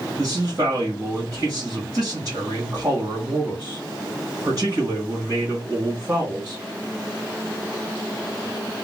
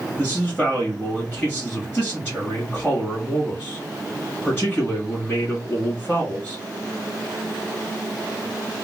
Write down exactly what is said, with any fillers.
This is valuable in cases of dysentery and cholera morbus, particularly when made of old fowls.